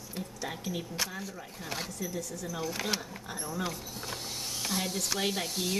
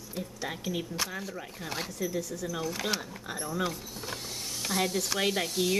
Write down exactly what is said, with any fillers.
If I can even find the right kind. Like I said, this is an old gun. I don't know. I had this way back years.